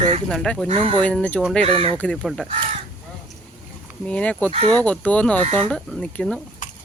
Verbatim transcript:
ചോദിക്കുന്നുണ്ട്. പൊന്നും പോയി നിന്ന് ചൂണ്ടയിടുന്ന് നോക്കി നിൽപ്പുണ്ട്. മീനെ കൊത്തുവോ കൊത്തുവോ എന്ന് ഓർത്തുകൊണ്ട് നിൽക്കുന്നു.